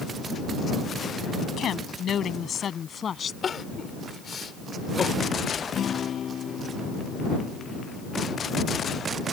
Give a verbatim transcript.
Kemp, noting the sudden flush.